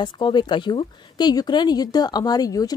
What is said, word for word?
Moscow કહ્યું કે Ukraine યુદ્ધ અમારી યોજના